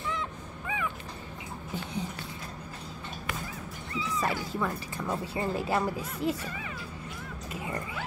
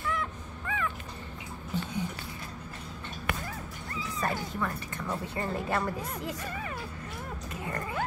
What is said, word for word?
He decided he wanted to come over here and lay down with his sister. Look at her.